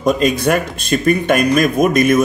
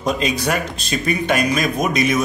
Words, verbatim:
और exact shipping time में वो डिलीवर